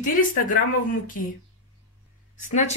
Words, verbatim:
четыреста граммов муки. Сначала